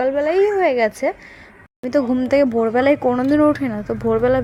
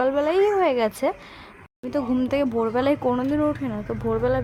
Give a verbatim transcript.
সকালবেলাই হয়ে গেছে। আমি তো ঘুম থেকে ভোরবেলায় কোনোদিনও উঠি না, তো ভোরবেলা